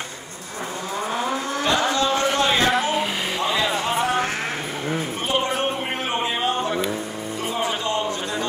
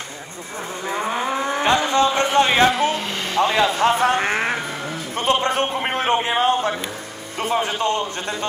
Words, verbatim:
Ganța împrăjnare Iacu, alias Hasan, tuto prăjul cu minul de ogniema, tak dúfam, že to, že tento